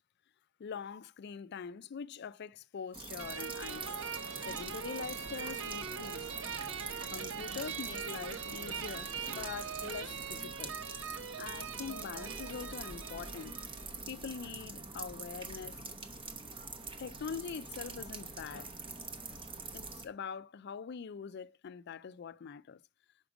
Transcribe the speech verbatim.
Long screen times, which affects posture and eyes. Sedentary lifestyles increase. Computers make life easier but less physical. I think balance is also important. People need awareness. Technology itself isn't bad, it's about how we use it, and that is what matters.